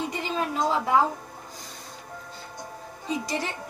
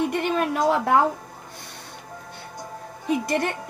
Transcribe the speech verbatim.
he didn't even know about. He didn't